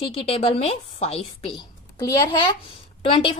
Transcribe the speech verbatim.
T की table में five पे। क्लियर है। ट्वेंटी